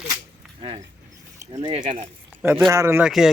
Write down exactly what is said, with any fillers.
হ্যাঁ এখানে এত হারে নাকি